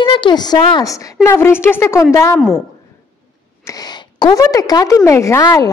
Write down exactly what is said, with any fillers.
είναι και εσάς να βρίσκεστε κοντά μου. Κόβονται κάτι μεγάλα